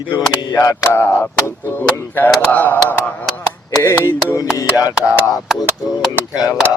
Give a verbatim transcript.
দুনিয়াটা পুতুল খেলা, এই দুনিয়াটা পুতুল খেলা।